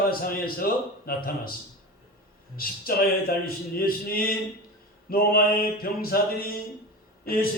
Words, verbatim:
상에서 나타났습니다. 십자가에 달리신 예수님, 로마의 병사들이 예수님